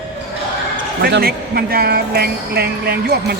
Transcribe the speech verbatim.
เส้นเล็กมันจะแรงแรงแรงยวบมันจะ